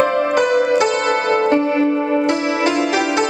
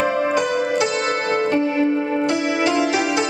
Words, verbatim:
(no speech)